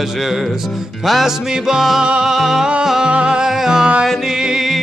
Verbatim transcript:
Pleasures pass me by. I need